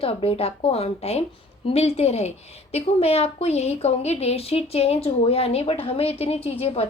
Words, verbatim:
तो अपडेट आपको on time मिलते रहे। देखो मैं आपको यही कहूँगी, डेट शीट चेंज हो या नहीं, बट हमें इतनी चीज़ें पता